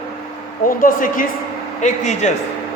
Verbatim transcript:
onda sekiz ekleyeceğiz.